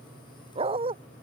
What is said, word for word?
(no speech)